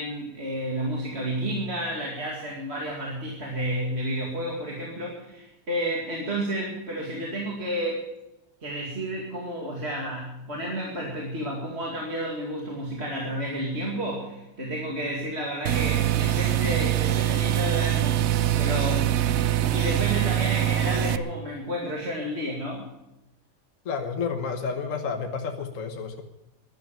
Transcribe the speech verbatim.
Eh, la música vikinga, la que hacen varios artistas de, de videojuegos, por ejemplo. Eh, entonces, pero si te tengo que, que decir cómo, o sea, ponerme en perspectiva cómo ha cambiado mi gusto musical a través del tiempo, te tengo que decir la verdad que depende, pero y depende también en general de cómo me encuentro yo en el día, ¿no? Claro, es normal, o sea, a mí me pasa, me pasa justo eso, eso.